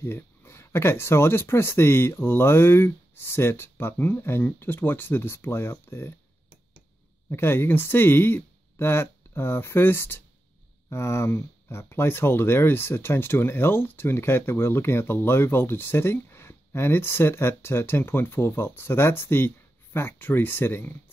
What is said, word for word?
here. Okay, so I'll just press the low set button and just watch the display up there. Okay, you can see that uh, first um, uh, placeholder there is uh, changed to an L to indicate that we're looking at the low voltage setting, and it's set at uh, ten point four volts. So that's the factory setting.